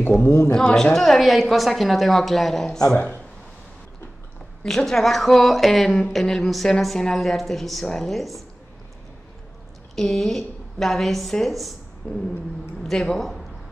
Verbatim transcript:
común aclarar? No, yo todavía hay cosas que no tengo claras. A ver. Yo trabajo en, en el Museo Nacional de Artes Visuales y a veces mmm, debo